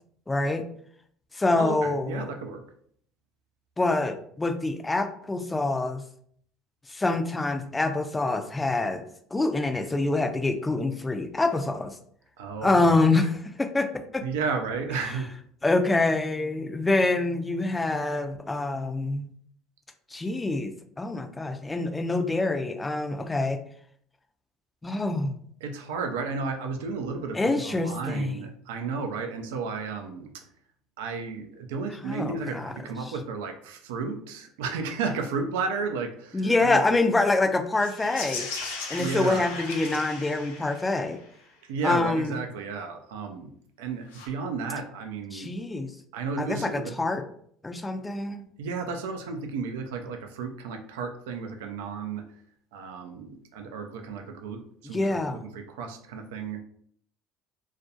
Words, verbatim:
right? Oh, okay. Yeah, So, that could work. but with the applesauce, sometimes applesauce has gluten in it, so you would have to get gluten-free applesauce. Oh, Um, yeah, right. okay, then you have um cheese. Oh my gosh, and and no dairy. Um, okay. Oh, It's hard, right? I know I, I was doing a little bit of looking online. interesting. I know, right? And so I um I the only main things Oh I could, I could come up gosh. with are like fruit, like like a fruit platter, like Yeah, like I mean, right, like like a parfait, and it still would yeah, have to be a non-dairy parfait. yeah, right, Um, exactly, yeah. Um, and beyond that, I mean, Cheese. I know it I guess goes like a with tart or something. yeah. That's what I was kind of thinking. Maybe like like like a fruit kind of like tart thing with like a non um and or looking like a gluten some kind of like Yeah. gluten free crust kind of thing.